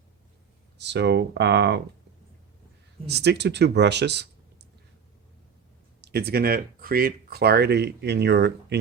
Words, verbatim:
So uh, stick to two brushes. It's gonna create clarity in your in